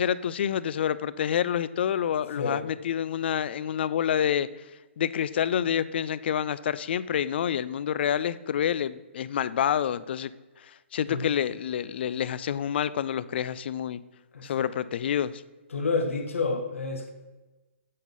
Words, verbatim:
a tus hijos, de sobreprotegerlos y todo, lo, los sí. has metido en una, en una bola de, de cristal donde ellos piensan que van a estar siempre y no, y el mundo real es cruel, es, es malvado, entonces siento que le, le, le, les haces un mal cuando los crees así muy sobreprotegidos. Tú lo has dicho, es